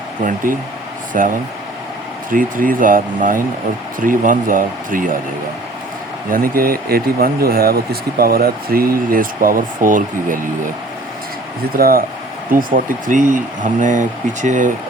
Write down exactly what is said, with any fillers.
Twenty seven, three threes are nine और three वनज़ are three आ जाएगा। यानी कि एटी वन जो है वो किसकी पावर है, थ्री रेज़्ड पावर फोर की वैल्यू है। इसी तरह टू फोर्टी थ्री हमने पीछे